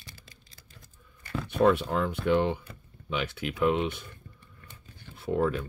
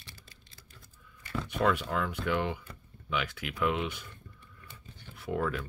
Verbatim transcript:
As far as arms go, nice T-pose, forward and